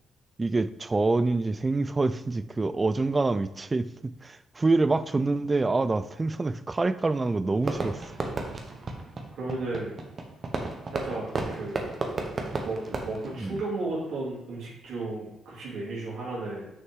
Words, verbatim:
이게 전인지 생선인지 그 어중간한 위치에 있는 부위를 막 줬는데 아 나 생선에서 카레가루 나는 거 너무 싫었어. 그러면은 살짝 그 먹, 먹고 음. 충격 먹었던 음식 중 급식 메뉴 중 하나는